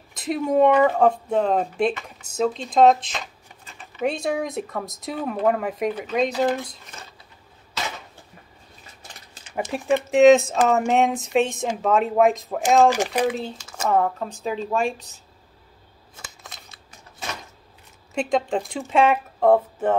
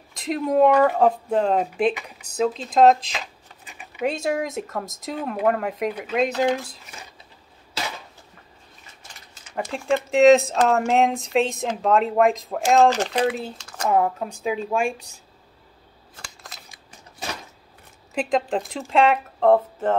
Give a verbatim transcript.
two more of the Bic Silky Touch razors. It comes two, one of my favorite razors. I picked up this uh, men's face and body wipes for Elle. The thirty uh, comes thirty wipes. Picked up the two pack of the